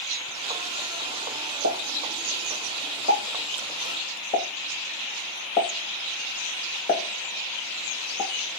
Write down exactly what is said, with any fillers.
(no speech)